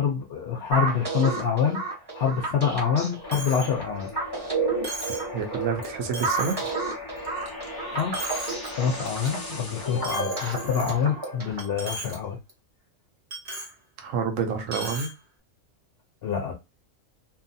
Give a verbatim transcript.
حرب حرب الخمس أعوام، حرب السبع أعوام، حرب العشر أعوام. هي كلها بتتحسب بالسنة؟ اه خمس أعوام، حرب الخمس أعوام، حرب السبع أعوام، حرب العشر أعوام. حرب العشر أعوام؟ لا